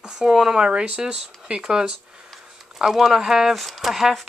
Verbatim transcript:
before one of my races because I want to have, I have